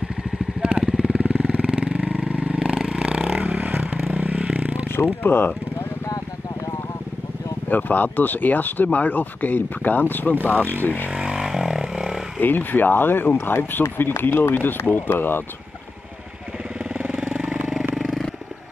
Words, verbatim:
Super. Er fährt das erste Mal auf Gelb, ganz fantastisch. Elf Jahre und halb so viel Kilo wie das Motorrad.